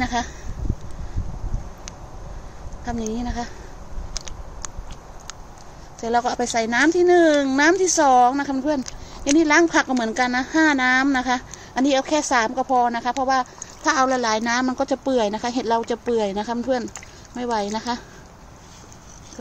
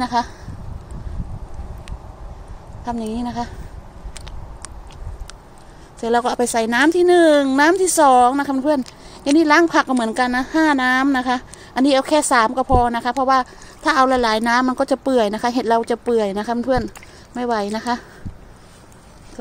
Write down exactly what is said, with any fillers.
นะคะทำอย่างนี้นะคะเสร็จแล้วก็เอาไปใส่น้ำที่หนึ่งน้ำที่สองนะคะเพื่อนอันนี้ล้างผักก็เหมือนกันนะห้าน้ำนะคะอันนี้เอาแค่สามก็พอนะคะเพราะว่าถ้าเอาหลายๆน้ำมันก็จะเปื่อยนะคะเห็ดเราจะเปื่อยนะคะเพื่อนไม่ไหวนะคะ